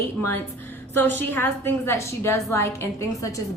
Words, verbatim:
eight months. So she has things that she does like, and things such as